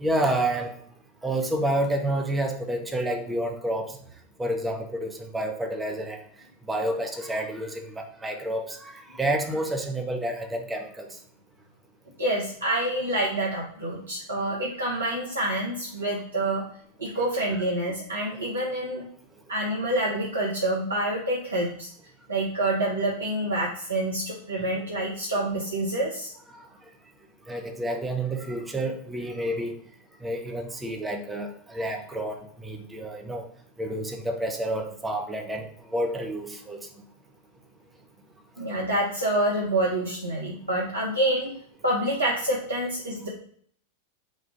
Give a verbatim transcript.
Yeah, and also biotechnology has potential like beyond crops. For example, producing biofertilizer and biopesticide using mi- microbes. That's more sustainable than, than chemicals. Yes, I like that approach. Uh, it combines science with uh, eco friendliness, and even in animal agriculture, biotech helps, like uh, developing vaccines to prevent livestock diseases. And exactly, and in the future, we maybe uh, even see like a lab-grown meat, uh, you know, reducing the pressure on farmland and water use also. Yeah, that's uh, revolutionary. But again, public acceptance is the